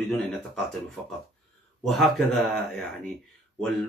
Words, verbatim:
يريدون أن يتقاتلوا فقط، وهكذا يعني.